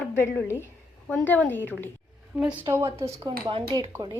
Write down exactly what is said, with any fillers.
ಬೆಳ್ಳುಳ್ಳಿ, ಒಂದೇ ಒಂದು ಈರುಳ್ಳಿ. ಆಮೇಲೆ ಸ್ಟವ್ ಹತ್ತಿಸ್ಕೊಂಡು ಬಾಂಡೆ ಇಟ್ಕೊಳ್ಳಿ.